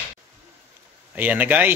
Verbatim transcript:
Ayan na guys.